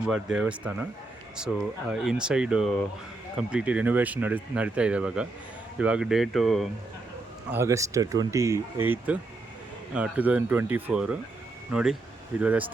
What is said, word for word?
ವಾರ ದೇವಸ್ಥಾನ. So inside completely renovation ನಡಿ ನಡೀತಾ ಇದೆ ಇವಾಗ. ಇವಾಗ date August twenty eighth two thousand twenty four. ನೋಡಿ ಇದು